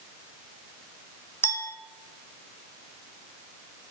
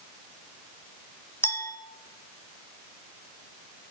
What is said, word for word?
(no speech)